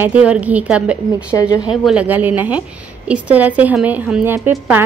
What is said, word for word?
मैदे और घी का मिक्सचर जो है वो लगा लेना है। इस तरह से हमें हमने यहाँ पे पाँच